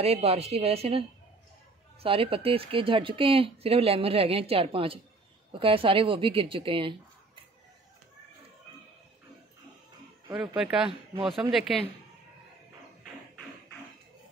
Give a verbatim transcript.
सारे बारिश की वजह से ना सारे पत्ते इसके झड़ चुके हैं, सिर्फ लेमन रह गए हैं चार पांच, तो क्या सारे वो भी गिर चुके हैं। और ऊपर का मौसम देखें,